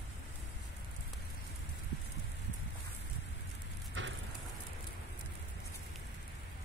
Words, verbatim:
(no speech)